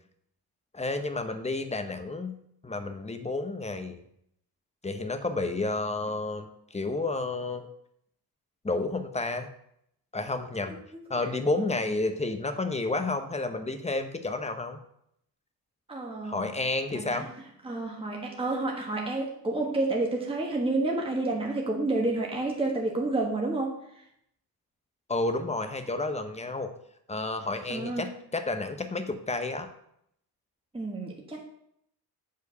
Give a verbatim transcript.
Ê, nhưng mà mình đi Đà Nẵng mà mình đi bốn ngày, vậy thì nó có bị ờ, kiểu ờ, đủ không ta? Phải không nhầm. Ờ, đi bốn ngày thì nó có nhiều quá không? Hay là mình đi thêm cái chỗ nào không? Ờ, Hội An thì sao? ờ, Hội An ờ, Hội Hội An cũng ok, tại vì tôi thấy hình như nếu mà ai đi Đà Nẵng thì cũng đều đi Hội An hết trơn, tại vì cũng gần mà đúng không? Ừ đúng rồi, hai chỗ đó gần nhau. Ờ, Hội An thì À, cách cách Đà Nẵng chắc mấy chục cây á. ừ, vậy chắc